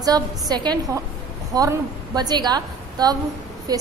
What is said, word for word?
जब second horn बजेगा तब